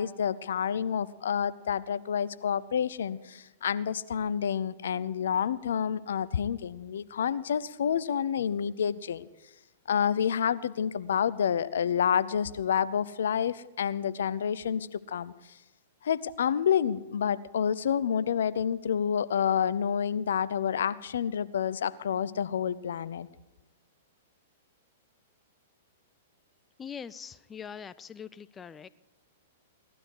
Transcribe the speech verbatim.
the carrying of earth that requires cooperation, understanding, and long term uh, thinking. We can't just force on the immediate change. Uh, we have to think about the uh, largest web of life and the generations to come. It's humbling but also motivating through uh, knowing that our action ripples across the whole planet. Yes, you are absolutely correct.